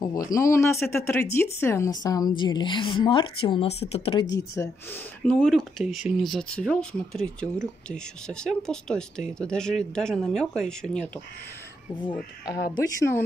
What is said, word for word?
Вот. Но у нас это традиция, на самом деле. В марте у нас это традиция. Но урюк-то еще не зацвел. Смотрите, урюк-то еще совсем пустой стоит. Даже, даже намека еще нету. Вот. А обычно он